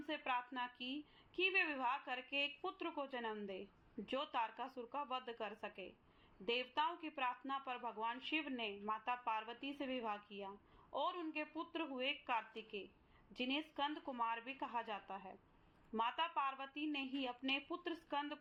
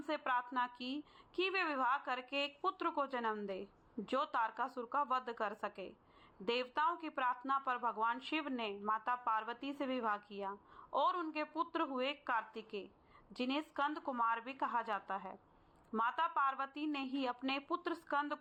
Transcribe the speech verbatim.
से प्रार्थना की कि वे विवाह करके एक पुत्र को जन्म दे जो तारकासुर का वध कर सके। देवताओं की प्रार्थना पर भगवान शिव ने माता पार्वती से विवाह किया और उनके पुत्र हुए कार्तिकेय, जिन्हें स्कंद कुमार भी कहा जाता है। माता पार्वती ने ही अपने पुत्र स्कंद